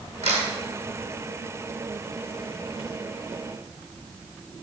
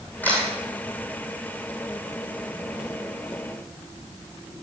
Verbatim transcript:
(no speech)